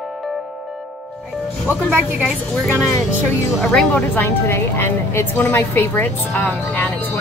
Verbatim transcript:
Welcome back, you guys. We're gonna show you a rainbow design today, and it's one of my favorites, um, and it's one